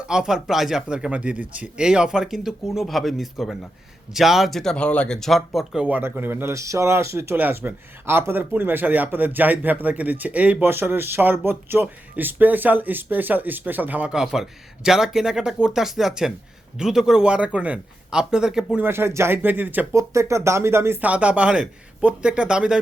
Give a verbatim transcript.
Offer প্রাইজে আপনাদেরকে আমরা দিয়ে দিচ্ছি। এই অফার কিন্তু কোনোভাবে মিস করবেন না। যার যেটা ভালো লাগে ঝটপট করে অর্ডার করে নেবেন, নাহলে সরাসরি চলে আসবেন আপনাদের পূর্ণিমা শাড়ি আপনাদের জাহিদ ভাই আপনাদেরকে দিচ্ছে এই বছরের সর্বোচ্চ স্পেশাল স্পেশাল স্পেশাল ধামাকা অফার। যারা কেনাকাটা করতে আসতে যাচ্ছেন দ্রুত করে অর্ডার করে নেন। আপনাদেরকে পূর্ণিমা শাড়ি জাহিদ ভাই দিয়ে দিচ্ছে প্রত্যেকটা দামি দামি সাদা বাহারের, প্রত্যেকটা দামি দামি